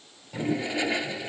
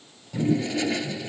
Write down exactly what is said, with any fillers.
(no speech)